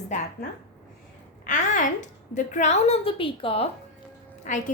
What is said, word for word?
that na. And the crown of the peacock, I can